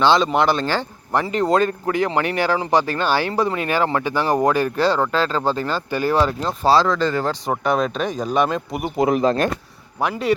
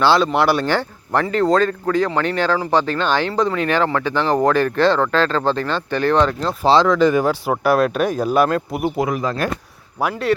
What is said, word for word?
நாலு மாடலுங்க. வண்டி ஓடி இருக்கக்கூடிய மணி நேரம்னு பார்த்தீங்கன்னா ஐம்பது மணி நேரம் மட்டும்தாங்க ஓடி இருக்குது. ரொட்டாவேட்டர் பார்த்தீங்கன்னா தெளிவாக இருக்குங்க. ஃபார்வேர்டு ரிவர்ஸ் ரொட்டாவேட்டரு எல்லாமே புது பொருள் தாங்க. வண்டி